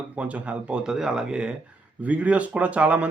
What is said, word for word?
కొంచెం హెల్ప్ అవుతుంది. అలాగే వీడియోస్ కూడా చాలామంది